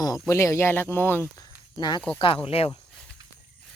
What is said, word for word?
ออกไปแล้วยายลักมองหนากว่าเก่าแล้ว